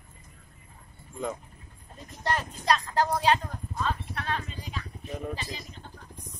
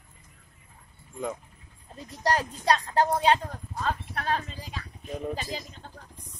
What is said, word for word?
लो अभी जीता जीता खत्म हो गया तो और कलर मिलेगा। चलो